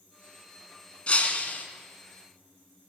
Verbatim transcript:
(no speech)